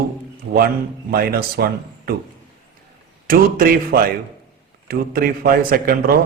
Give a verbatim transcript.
one minus one two. two three five. two three five second row